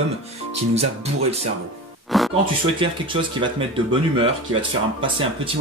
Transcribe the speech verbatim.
qui nous a bourré le cerveau. Quand tu souhaites lire quelque chose qui va te mettre de bonne humeur, qui va te faire passer un petit